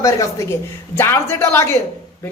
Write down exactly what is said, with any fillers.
কাছ থেকে যার যেটা লাগে